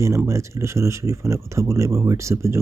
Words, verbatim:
এই নাম্বারে চাইলে সরাসরি ফোনে কথা বলে বা হোয়াটসঅ্যাপে